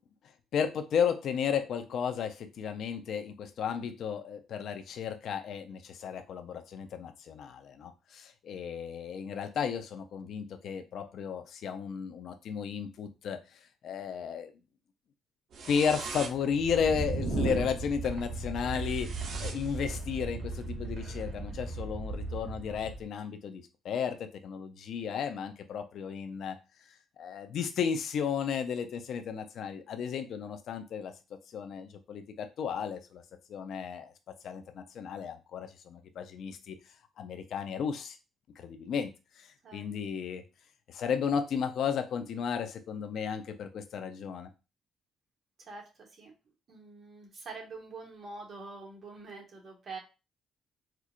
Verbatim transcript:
Per poter ottenere qualcosa effettivamente in questo ambito, ehm, per la ricerca è necessaria collaborazione internazionale, no, ehm, in realtà io sono convinto che proprio sia un un ottimo input, ehm, per favorire le relazioni internazionali, ehm, investire in questo tipo di ricerca. Non c'è solo un ritorno diretto in ambito di scoperte, tecnologia, eh, ma anche proprio in, ehm, distensione delle tensioni internazionali. Ad esempio, nonostante la situazione geopolitica attuale, sulla stazione spaziale internazionale ancora ci sono equipaggi misti americani e russi, incredibilmente. Certo. Quindi sarebbe un'ottima cosa continuare secondo me anche per questa ragione. Certo, sì. Mhmm, sarebbe un buon modo, un buon metodo per